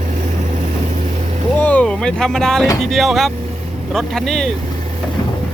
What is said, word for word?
โอ้ไม่ธรรมดาเลยทีเดียวครับรถคันนี้